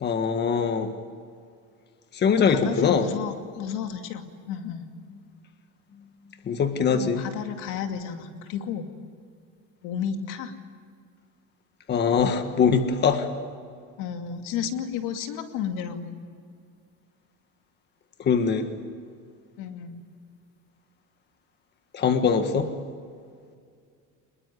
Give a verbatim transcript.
아, 수영장이 바다도 좋구나. 무서워, 무서워서 싫어. 응, 응. 무섭긴 그리고 하지. 바다를 가야 되잖아. 그리고 몸이 타. 아, 몸이 타. 어, 진짜 심, 이거 심각한 문제라고. 그렇네. 응, 응. 다음 건 없어?